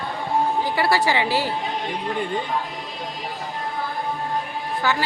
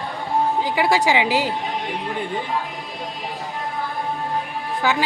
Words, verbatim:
ఎక్కడికి వచ్చారండి? స్వర్ణ